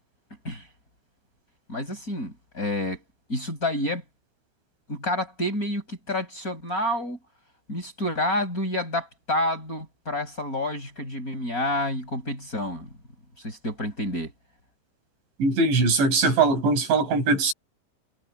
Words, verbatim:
Mas assim, é, isso daí é um karatê meio que tradicional, misturado e adaptado para essa lógica de M M A e competição. Não sei se deu para entender. Entendi. Só que você fala, quando você fala competição.